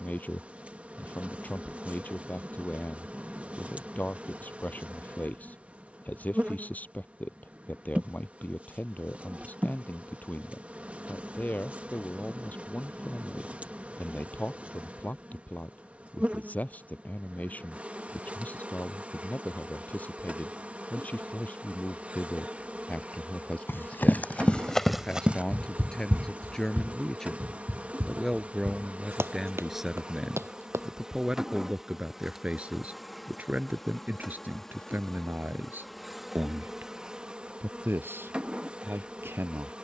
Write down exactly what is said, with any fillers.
Major, and from the trumpet major back to Anne, with a dark expression of face, as if he suspected that there might be a tender understanding between them, that there they were almost one family, and they talked from plot to plot with a zest and animation which Missus Darling could never have anticipated when she first removed thither after her husband's death. They passed on to the tens of the German Legion, a well-grown and rather dandy set of men, with a poetical look about their faces which rendered them interesting to feminine eyes. Und, but this I cannot